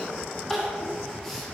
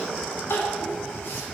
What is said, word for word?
(no speech)